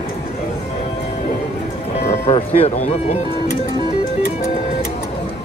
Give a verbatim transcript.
Our first hit on this one.